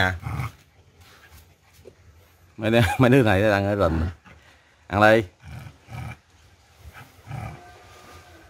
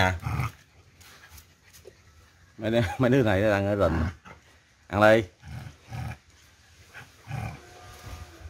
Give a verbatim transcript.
à mấy đứa, mấy đứa này đang ở rừng. Ăn đi.